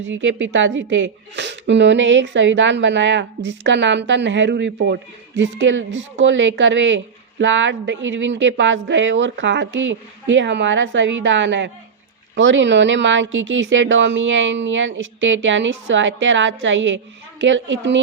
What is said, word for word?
जी के पिताजी थे। उन्होंने एक संविधान बनाया जिसका नाम था नेहरू रिपोर्ट, जिसके जिसको लेकर वे लॉर्ड इरविन के पास गए और कहा कि ये हमारा संविधान है, और इन्होंने मांग की कि इसे डोमिनियन स्टेट यानी स्वायत्त राज्य चाहिए। केवल इतनी